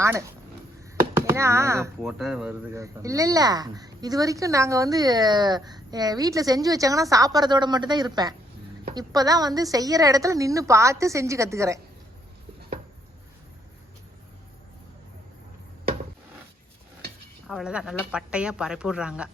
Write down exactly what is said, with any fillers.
நானு ஏன்னா இல்ல இல்ல இது வரைக்கும் நாங்க வந்து வீட்டுல செஞ்சு வச்சாங்கன்னா சாப்பிட்றதோட மட்டும் தான் இருப்பேன். இப்பதான் வந்து செய்யற இடத்துல நின்னு பார்த்து செஞ்சு கத்துக்கிறேன். அவ்வளவுதான், நல்லா பட்டையா பரப்பி விடுறாங்க.